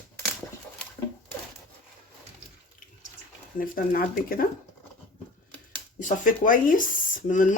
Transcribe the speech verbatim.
نفضل نعبي كده، نصفيه كويس من